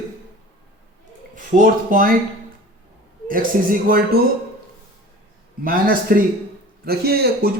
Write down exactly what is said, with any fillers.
fourth point x is equal to minus three रखिए, कुछ